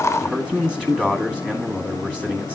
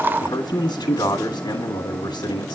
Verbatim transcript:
Kurtzman's two daughters and their mother were sitting at